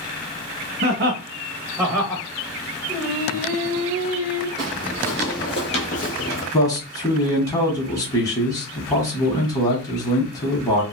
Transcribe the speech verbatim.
Thus, to the intelligible species, the possible intellect is linked to the body.